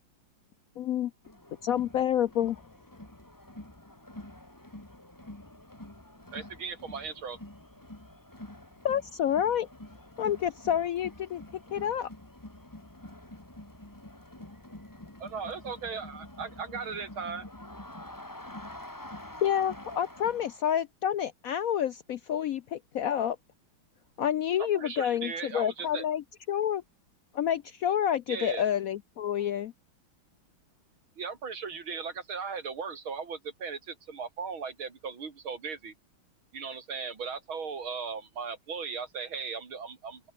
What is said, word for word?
Mm, it's unbearable. Thanks again for my intro. That's all right. I'm just sorry you didn't pick it up. Oh no, it's okay. I, I, I got it in time. Yeah, I promise I had done it hours before you picked it up. I knew I'm you were sure going you to work. I, I made sure. I made sure I did yeah. it early for you. Yeah, I'm pretty sure you did. Like I said, I had to work, so I wasn't paying attention to my phone like that because we were so busy. You know what I'm saying? But I told um, my employee, I said, hey, I'm, I'm I'm